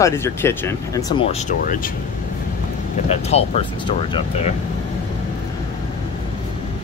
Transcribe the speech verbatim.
That is your kitchen and some more storage. Get that tall person storage up there.